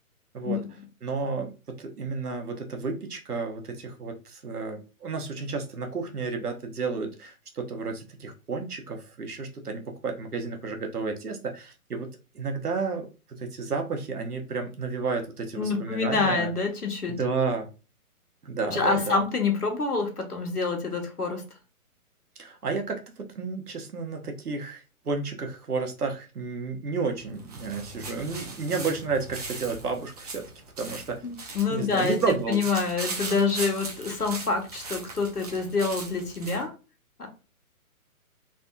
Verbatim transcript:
Вот. М. Но вот именно вот эта выпечка вот этих вот, э У нас очень часто на кухне ребята делают что-то вроде таких пончиков, еще что-то. Они покупают в магазинах уже готовое тесто. И вот иногда вот эти запахи, они прям навевают вот эти Напоминает, воспоминания. да, чуть-чуть? Да. Ч а Да-да-да. сам ты не пробовал их потом сделать, этот хворост? А я как-то вот, м, честно, на таких пончиках, хворостах н не очень, э, сижу. М мне больше нравится, как это делает бабушка всё-таки, потому что, М, ну не да, знаю, не я тя пробовал. понимаю. Это даже вот сам факт, что кто-то это сделал для тебя, а